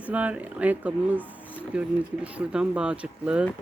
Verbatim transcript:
var. Ayakkabımız gördüğünüz gibi şuradan bağcıklı.